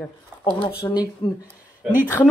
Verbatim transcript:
Of nog zo niet, niet genoeg.